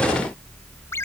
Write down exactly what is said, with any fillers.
(no speech)